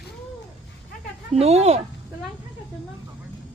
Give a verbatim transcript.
Nu.